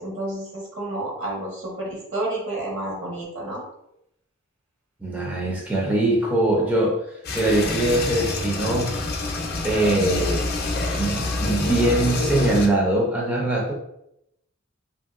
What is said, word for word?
Entonces es como algo súper histórico y además bonito, ¿no? Nice, qué rico. Yo, mira, yo he tenido ese destino eh, bien señalado hace rato,